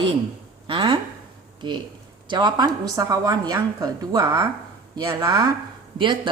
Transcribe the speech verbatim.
Ha? Okay. Jawapan usahawan yang kedua ialah dia